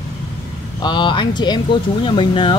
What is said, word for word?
À, anh chị em cô chú nhà mình nào